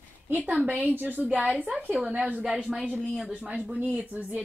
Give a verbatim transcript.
E também de os lugares, é aquilo, né? Os lugares mais lindos, mais bonitos e